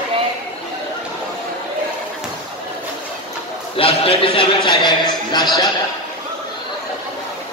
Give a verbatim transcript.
Last twenty-seven seconds. Last shot.